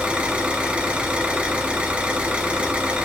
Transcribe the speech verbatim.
(no speech)